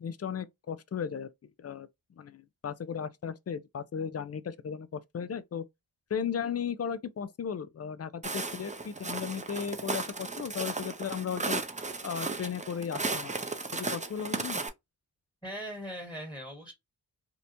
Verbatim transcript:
জিনিসটা অনেক কষ্ট হয়ে যায় আরকি। আ মানে বাসে করে আসতে, আসতে বাসের যে জার্নিটা সেটা তো অনেক কষ্ট হয়ে যায়। তো ট্রেন জার্নি করা কি পসিবল? আ ঢাকা থেকে সিলেট কি ট্রেন জার্নিতে করে আসা পসিবল? তাহলে সেক্ষেত্রে আমরা হয়তো আ ট্রেনে করেই আসতাম আরকি। এটা কি পসিবল হবে কি না? হ্যাঁ, হ্যাঁ, হ্যাঁ, হ্যাঁ, অবশ্যই।